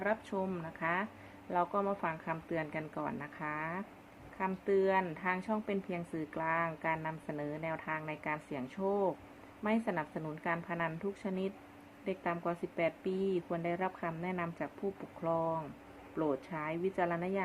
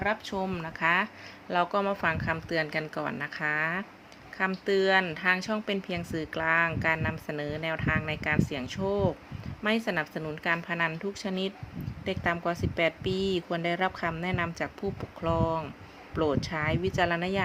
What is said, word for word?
รับชมนะคะเราก็มาฟังคำเตือนกันก่อนนะคะคำเตือนทางช่องเป็นเพียงสื่อกลางการนำเสนอแนวทางในการเสี่ยงโชคไม่สนับสนุนการพนันทุกชนิดเด็กต่ำกว่าสิบแปดปีควรได้รับคำแนะนำจากผู้ปกครองโปรดใช้วิจารณญาณ